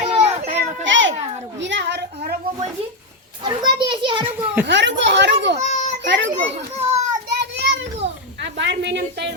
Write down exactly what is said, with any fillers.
જીના હરગો બોલજી હરગો દેશી હરગો હરગો હરગો હરગો હરગો આ બાર મહિનામાં ત્રણ